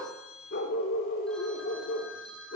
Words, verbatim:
(no speech)